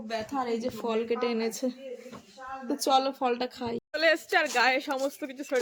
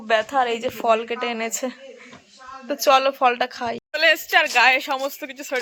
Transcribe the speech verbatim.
ব্যথার এই যে ফল কেটে এনেছে, তো চলো ফলটা খাই। চলে এসছে আর গায়ে সমস্ত কিছু